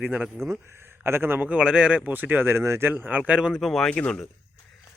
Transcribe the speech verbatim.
നടക്കുന്നു. അതൊക്കെ നമുക്ക് വളരെയേറെ പോസിറ്റീവാണ് തരുന്നത്. വെച്ചാൽ ആൾക്കാർ വന്നിപ്പം വാങ്ങിക്കുന്നുണ്ട്.